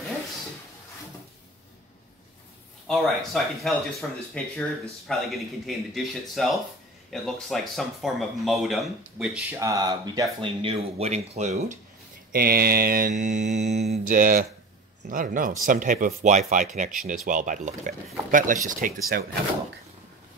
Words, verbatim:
Yes. All right, so I can tell just from this picture, this is probably going to contain the dish itself. It looks like some form of modem, which uh, we definitely knew it would include. And, uh, I don't know, some type of Wi-Fi connection as well by the look of it. But let's just take this out and have a look.